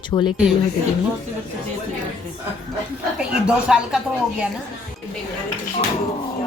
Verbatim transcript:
छोले केले होते त्यांनी. दो साल का तो हो गया ना.